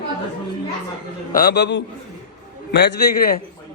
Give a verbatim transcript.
ਹਾਂ ਬਾਬੂ ਮੈਚ ਦੇਖ ਰਿਹਾ